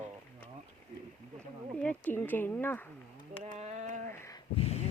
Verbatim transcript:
Rất chín chén nè.